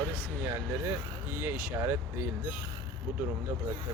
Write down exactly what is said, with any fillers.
Sarı sinyalleri iyiye işaret değildir. Bu durumda bırakılır.